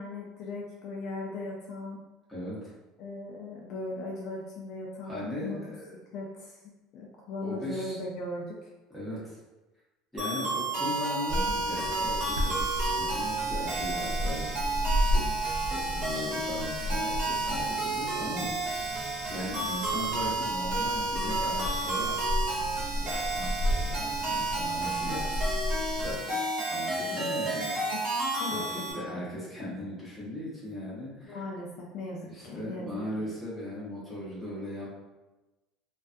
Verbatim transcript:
Yani direkt böyle yerde yatan, eee, böyle acılar içinde yatan Hani motosiklet e, o kullanıcıları da bir gördük. evet. Yani o kullanma gerçekten çok hani güzel biraz da şey e, kullanıcı davranışına herkesin ayrılır ama yani insan zaten normal binek araçlara yapmaz. Yani insan nasıl yapsın? Zaten anlatabiliyor muyum yani? Tabii ki. Trafikte herkes kendini düşündüğü için yani Maalesef, ne yazık ki, işte ne yazık ki. maalesef yani motorcu da öyle yap